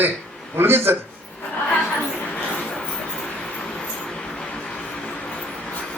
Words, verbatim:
मुलगीच झाली.